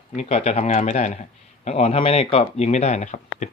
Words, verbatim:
นี่ก็จะทำงานไม่ได้นะฮะบางอ่อนถ้าไม่ได้ก็ยิงไม่ได้นะครับเป็น